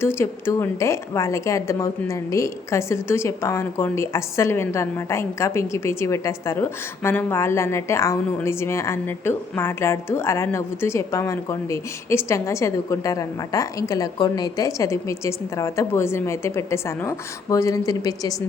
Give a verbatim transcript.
చెప్తూ ఉంటే వాళ్ళకే అర్థమవుతుందండి. కసురుతూ చెప్పామనుకోండి అస్సలు వినరు అనమాట, ఇంకా పెంకి పేచి పెట్టేస్తారు. మనం వాళ్ళు అన్నట్టే అవును నిజమే అన్నట్టు మాట్లాడుతూ అలా నవ్వుతూ చెప్పామనుకోండి ఇష్టంగా చదువుకుంటారనమాట. ఇంకా లక్కోడిని అయితే చదివిపించేసిన తర్వాత భోజనం అయితే పెట్టేశాను. భోజనం తినిపించేసిన